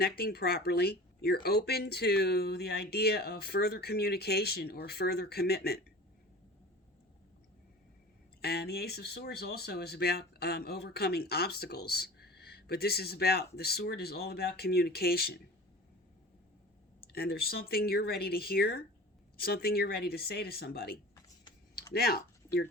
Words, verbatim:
connecting properly. You're open to the idea of further communication or further commitment. And the Ace of Swords also is about um, overcoming obstacles. But this is about, the sword is all about communication. And there's something you're ready to hear, something you're ready to say to somebody. Now, your